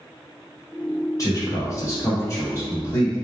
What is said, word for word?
To cast, this comfort shot was complete.